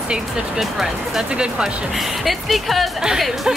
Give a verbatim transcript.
stayed such good friends? That's a good question. It's because, okay, we